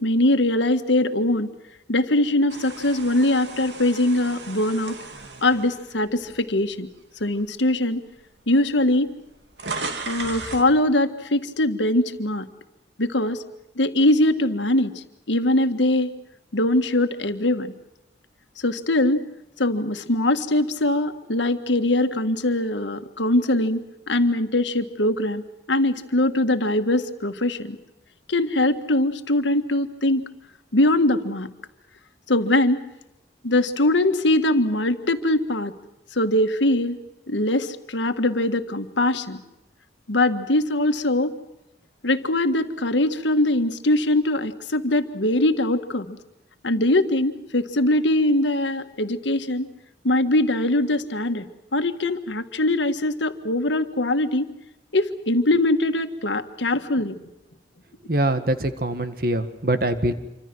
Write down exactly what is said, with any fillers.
Many realize their own definition of success only after facing a burnout or dissatisfaction. So, institution usually uh, follow that fixed benchmark because they're easier to manage, even if they don't shoot everyone. So still, so small steps uh, like career counsel, uh, counseling and mentorship program and explore to the diverse profession can help to student to think beyond the mark. So when the students see the multiple path, so they feel less trapped by the compassion. But this also require that courage from the institution to accept that varied outcomes. And do you think flexibility in the education might be dilute the standard, or it can actually raises the overall quality if implemented uh, cla- carefully? Yeah, that's a common fear, but I believe